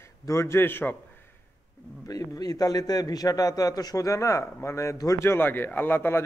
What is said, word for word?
ধৈর্যের সব। ইতালিতে ভিসাটা তো এত সোজা না, মানে ধৈর্য লাগে। আল্লাহ তাআলা